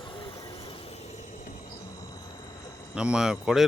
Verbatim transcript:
நம்ம கொடை